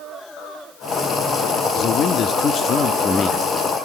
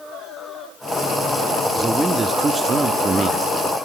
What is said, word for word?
The wind is too strong for me.